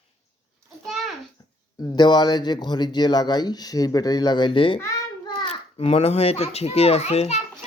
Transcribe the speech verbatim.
দেওয়ালে যে ঘড়ি যে লাগাই সেই ব্যাটারি লাগাইলে মনে হয় এটা ঠিকই আছে।